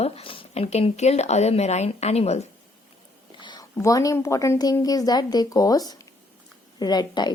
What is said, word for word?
and can kill other marine animals. One important thing is that they cause red tide.